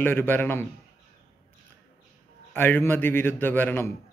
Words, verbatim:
നല്ലൊരു ഭരണം, അഴിമതി വിരുദ്ധ ഭരണം